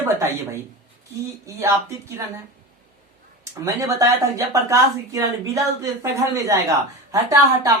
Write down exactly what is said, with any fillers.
बताइए भाई कि ये आपतित किरण है। मैंने बताया था जब प्रकाश की किरण विरल से घर में जाएगा, हटा हटा